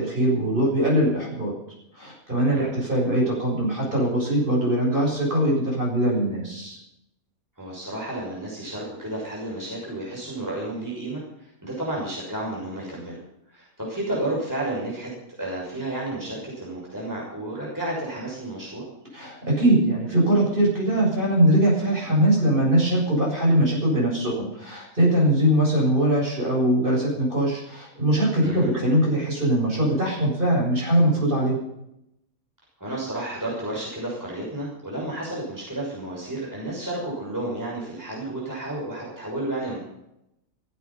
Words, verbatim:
التأثير بوضوح بيقلل الإحباط. كمان الاحتفال بأي تقدم حتى لو بسيط برضه بيرجّع الثقة ويدّي دفعة جديدة للناس. هو الصراحة لما الناس يشاركوا كده في حل المشاكل ويحسوا إن رأيهم ليه قيمة، ده طبعا بيشجعهم إن هم يكملوا. طب في تجارب فعلا نجحت آه، فيها يعني مشاركة المجتمع ورجعت الحماس للمشروع؟ أكيد يعني في قرى كتير كده فعلًا رجع فيها الحماس لمّا الناس شاركوا بقى في حل المشاكل بنفسهم، زي تنظيم مثلًا ورش أو جلسات نقاش. المشاركة دي كانت مهم. بتخلّيهم كده يحسّوا إن المشروع بتاعهم فعلًا مش حاجة مفروض عليهم. وأنا الصراحة حضرت ورشة كده في قريتنا، ولما حصلت مشكلة في المواسير الناس شاركوا كلهم يعني في الحل وتحاول وتحولوا يعني